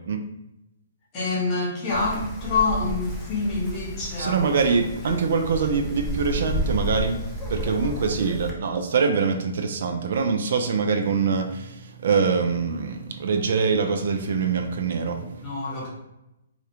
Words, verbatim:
Mh. Ehm, che altro? Un film invece Se no magari anche qualcosa di, di più recente, magari, perché comunque sì, la, no, la storia è veramente interessante, però non so se magari con ehm, reggerei la cosa del film in bianco e nero. No, lo